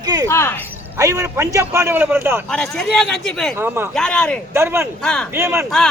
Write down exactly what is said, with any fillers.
ஐவர் பஞ்ச பாண்டவர்களை பிறந்தார். சரியாக அஞ்சு பேர். ஆமா. யார் யாரு? தர்மன், பீமன்,